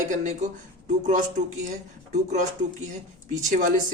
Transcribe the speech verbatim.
करने को to cross two की है, टू क्रॉस टू की है, पीछे वाले से